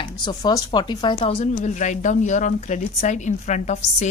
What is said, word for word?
So first forty-five thousand we will write down here on credit side in front of sales.